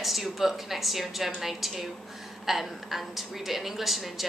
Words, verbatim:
to do a book next year in German A two um, and read it in English and in German.